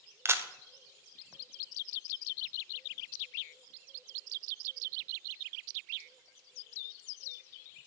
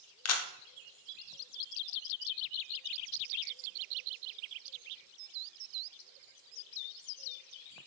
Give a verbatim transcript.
(no speech)